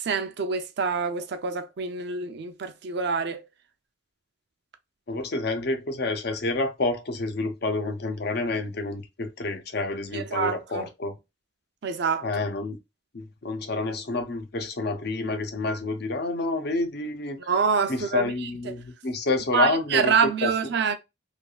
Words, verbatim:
sento questa, questa cosa qui nel- in particolare. Ma forse sai anche che cos'è, cioè se il rapporto si è sviluppato contemporaneamente con tutti e tre, cioè avete sviluppato il Esatto, rapporto, eh, esatto. non, non c'era nessuna persona prima che semmai si può dire, ah no, vedi, No, mi stai, assolutamente. mi stai No, io mi isolando, che colpa arrabbio, sei? cioè.